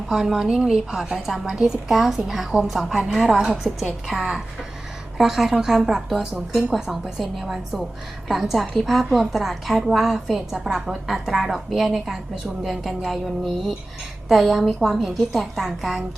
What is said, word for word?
พร Morning Report ประจำวันที่สิบเก้าสิงหาคมสองพันห้าร้อยหกสิบเจ็ดค่ะราคาทองคำปรับตัวสูงขึ้นกว่า สองเปอร์เซ็นต์ ในวันศุกร์หลังจากที่ภาพรวมตลาดคาดว่าเฟดจะปรับลดอัตราดอกเบี้ยในการประชุมเดือนกันยายนนี้แต่ยังมีความเห็นที่แตกต่างกัน